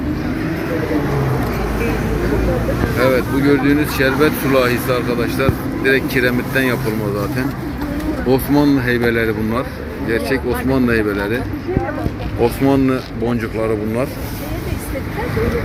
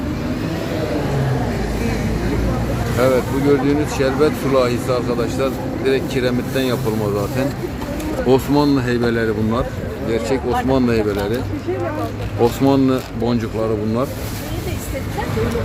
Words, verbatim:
Evet, bu gördüğünüz şerbet sülahisi arkadaşlar. Direkt kiremitten yapılma zaten. Osmanlı heybeleri bunlar. Gerçek Osmanlı heybeleri. Osmanlı boncukları bunlar.